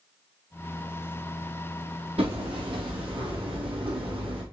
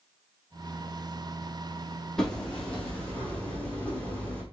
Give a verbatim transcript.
(no speech)